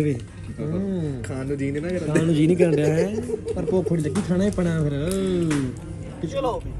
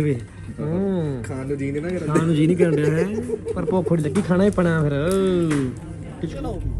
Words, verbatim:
ਖਾਣ ਨੂੰ ਜੀ ਨਹੀਂ ਨਾ ਕਰਦਾ ਖਾਣ ਨੂੰ ਜੀ ਨਹੀਂ ਕਰਨ ਡਿਆ ਹੈ ਪਰ ਭੁੱਖ ਲੱਗੀ ਖਾਣਾ ਹੀ ਪੈਣਾ ਫਿਰ ਚਲੋ